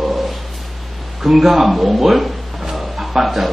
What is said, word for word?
어, 건강한 몸을 어, 박반자로